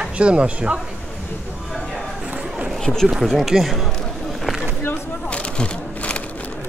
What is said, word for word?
siedemnaście. Okay. Szybciutko, dzięki.